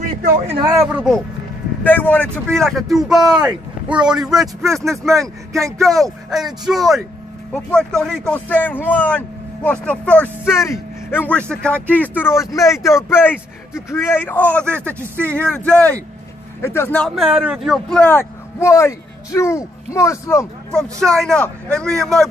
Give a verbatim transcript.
We felt inhabitable. They want it to be like a Dubai, where only rich businessmen can go and enjoy. But Puerto Rico, San Juan was the first city in which the conquistadors made their base to create all this that you see here today. It does not matter if you're black, white, Jew, Muslim, from China, and me and my